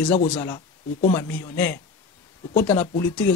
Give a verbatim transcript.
eza kozala okoma millionnaire okota na politique